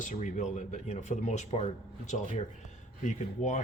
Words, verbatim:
to rebuild it, but you know, for the most part, it's all here. But you can wash